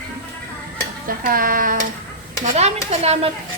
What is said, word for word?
Saka maraming salamat